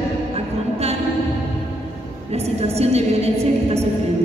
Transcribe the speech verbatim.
a contar la situación de violencia que está sufriendo.